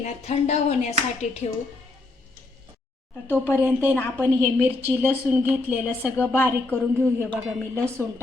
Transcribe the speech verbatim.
थंड होण्यासाठी ठेवू. तर तोपर्यंत ना आपण हे मिरची लसूण घेतलेलं सगळं बारीक करून घेऊ. हे बघा मी लसूण